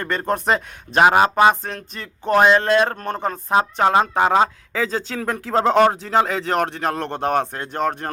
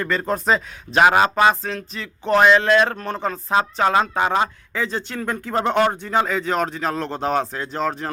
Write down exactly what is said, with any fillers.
বের করছে। যারা পাঁচ ইঞ্চি কয়েলের মনে করেন সাপ চালান তারা এই যে চিনবেন কিভাবে অরিজিনাল, এই যে অরিজিনাল লোগো দেওয়া আছে, এই যে অরিজিনাল